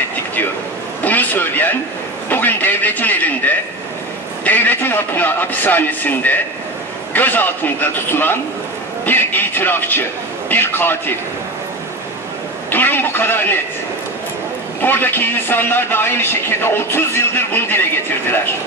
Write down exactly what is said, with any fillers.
ettik diyor. Bunu söyleyen bugün devletin elinde, devletin hapishanesinde gözaltında tutulan bir itirafçı, bir katil. Durum bu kadar net. Buradaki insanlar da aynı şekilde otuz yıldır bunu dile getirdiler.